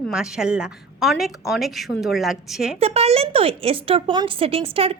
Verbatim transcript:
মাশাল্লাহ অনেক অনেক সুন্দর লাগছে। বুঝতে পারলেন তো স্টোর পয়েন্ট সেটিংসটার